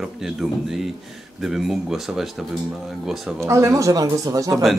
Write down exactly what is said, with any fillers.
okropnie dumny i gdybym mógł głosować, to bym głosował. Ale może pan głosować, na pewno.